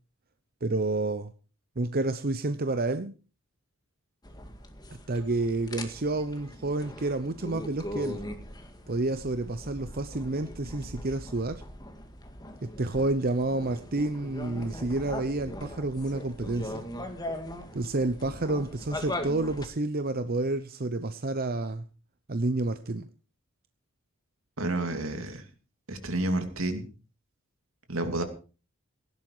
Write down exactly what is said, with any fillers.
pero nunca era suficiente para él, hasta que conoció a un joven que era mucho más veloz que él. Podía sobrepasarlo fácilmente sin siquiera sudar. Este joven llamado Martín ni siquiera veía al pájaro como una competencia. Entonces el pájaro empezó a hacer todo lo posible para poder sobrepasar a, al niño Martín. Bueno, eh, este niño Martín le apodaba